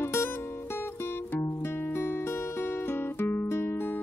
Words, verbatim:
(no speech)